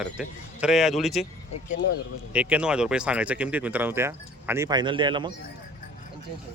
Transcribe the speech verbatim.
तर या जोडीचे एक्क्याण्णव हजार रुपये एक्क्याण्णव हजार रुपये सांगायच्या किमतीत मित्रांनो त्या, आणि फायनल द्यायला मग